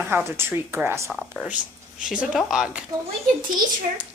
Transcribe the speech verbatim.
how to treat grasshoppers. She's a dog. But we can teach her.